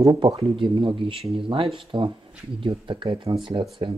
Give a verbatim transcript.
В группах люди, многие еще не знают, что идет такая трансляция.